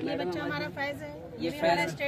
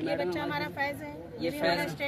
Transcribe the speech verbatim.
ये बच्चा हमारा फैज है, ये भी हमारा